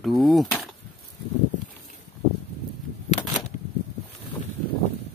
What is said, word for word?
Duh.